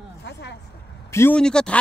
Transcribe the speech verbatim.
다 살았어. 비 오니까 다